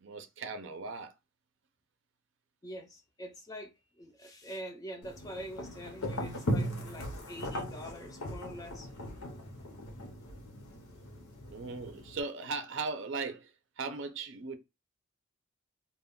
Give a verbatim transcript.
Must count a lot. Yes, it's like, and yeah, that's what I was telling you. It's like like eighty dollars more or less. Mm, so how how like how much you would